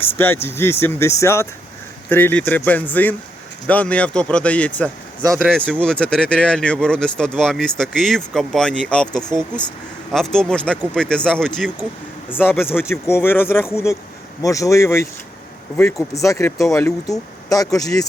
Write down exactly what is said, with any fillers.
ікс п'ять вісімдесят, три літри бензин. Даний авто продається за адресою вулиця Територіальної оборони сто два, місто Київ, в компанії «Автофокус». Авто можна купити за готівку, за безготівковий розрахунок, можливий викуп за криптовалюту. Також є